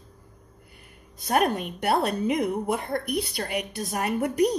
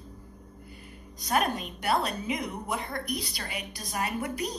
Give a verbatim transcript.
Suddenly, Bella knew what her Easter egg design would be.